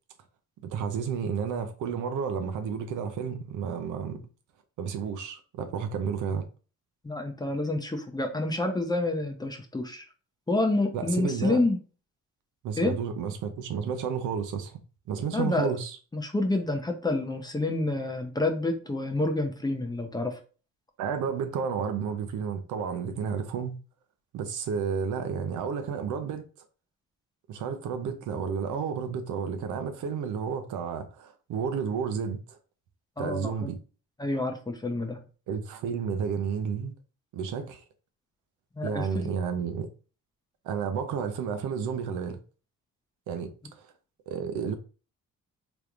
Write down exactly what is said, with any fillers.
بتحسسني ان انا في كل مره لما حد بيقول لي كده على فيلم ما ما ما بسيبوش، لا بروح اكمله فعلا. لا انت لازم تشوفه بجد، انا مش عارف ازاي ما- انت ما شفتوش. هو الم- لا سيفن ده الممثلين. ما ايه. سمعتوش، ما سمعتوش ما سمعتش عنه خالص اصلا، ما سمعتش اه عنه ده خالص. مشهور جدا، حتى الممثلين آه، براد بيت ومورجان فريمان لو تعرفوا. انا براد بيت طبعا، وعارف مورجان فريمان طبعا، الاثنين عارفهم. بس آه، لا يعني اقول لك انا براد بيت، مش عارف براد بيت لا ولا لا، آه، هو براد بيت اه اللي كان عامل فيلم اللي هو بتاع وورلد وور زد، بتاع اه الزومبي. ايوه عارفه الفيلم ده. الفيلم ده جميل بشكل، آه، يعني الفيلم. يعني انا بكره الفيلم افلام الزومبي خلي بالك، يعني